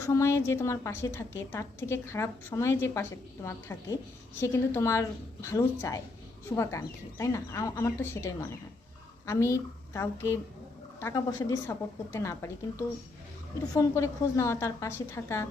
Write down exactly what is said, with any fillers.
সময়ে যে তোমার পাশে থাকে তার থেকে খারাপ সময়ে যে পাশে তোমার থাকে সে কিন্তু তোমার ভালো চায়, শুভাকাঙ্ক্ষী, তাই না? আমার তো সেটাই মনে হয়। আমি কাউকে টাকা পয়সা দিয়ে সাপোর্ট করতে না পারি, কিন্তু একটু ফোন করে খোঁজ নেওয়া, তার পাশে থাকা,